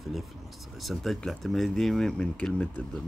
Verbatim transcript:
فلفل مصري. استنتجت الاحتمالية دي من كلمة